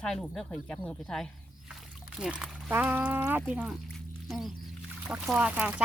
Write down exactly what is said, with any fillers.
ถ่ายรูปเด้อข่อยจับมือไปถ่ายเนี่ยปลาพี่น้องปลาคอค่ะ